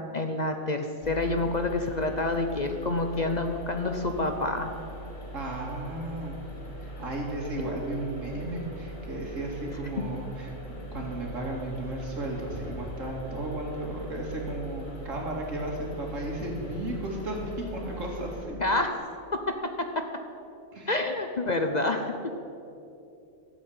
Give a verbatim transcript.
en la tercera yo me acuerdo que se trataba de que él como que anda buscando a su papá. Ah, ahí ves, igual vi un meme que decía así como cuando me pagan mi primer sueldo, así como está todo cuando ese como cámara que va a hacer papá y dice, mi hijo está vivo, una cosa así. Ah, ¿verdad?